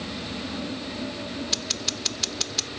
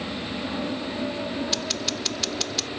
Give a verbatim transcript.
(no speech)